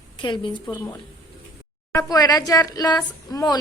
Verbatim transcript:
kelvins por mol. Para poder hallar las mol